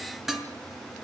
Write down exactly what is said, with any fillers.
(no speech)